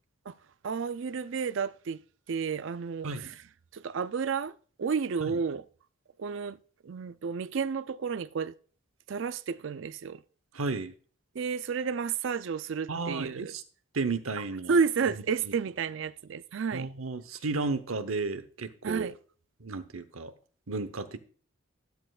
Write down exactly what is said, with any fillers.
あ、アーユルベーダって言って、あの、はい。ちょっと油、オイルはい。を、ここの、うんと、眉間のところにこうやって垂らしていくんですよ。はい。で、それでマッサージをするってああ、エいう。ステみたいなそうです、そうです。エステ感じ。みたいなやつです。はい。ああ、スリランカで結構、はい。なんていうか、文化的。